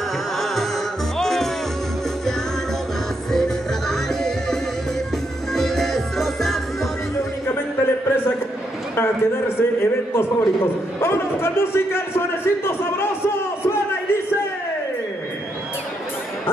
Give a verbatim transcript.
Únicamente la empresa a quedarse eventos favoritos. Vámonos con música, el suenecito sabroso.